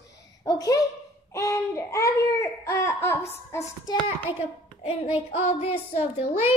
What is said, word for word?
Okay, and have your uh, uh, a stat like a and like all this of the layer.